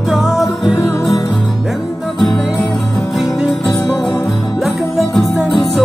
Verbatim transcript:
proud of you.